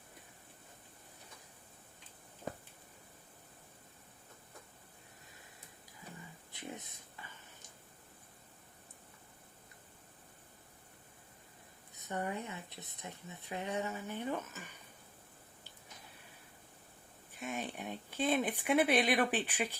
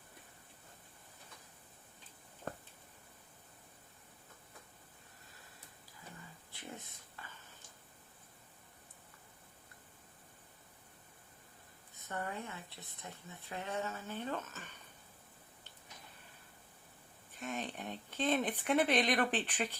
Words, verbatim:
And I just sorry, I've just taken the thread out of my needle. Okay, and again, it's going to be a little bit tricky